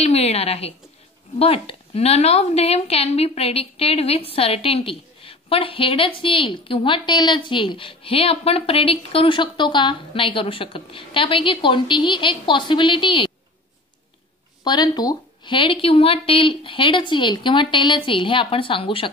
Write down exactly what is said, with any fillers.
मिळणार आहे. But none of them can be predicted with certainty. पण हेडच येईल किंवा टेलच येईल हे आपण प्रेडिक्ट करू शकतो का? नाही करू शकत. त्यापैकी कोणतीही एक पॉसिबिलिटी येईल, परंतु हेड किंवा टेल हेडच येईल किंवा टेलच येईल हे आपण सांगू शकतो.